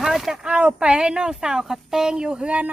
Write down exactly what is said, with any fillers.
เขาจะเอาไปให้น้องสาวเขาแต่งอยู่เฮือน